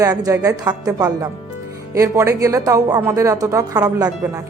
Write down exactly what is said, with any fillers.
এক জায়গায় থাকতে পারলাম। এরপরে গেলে তাও আমাদের এতটা খারাপ লাগবে না।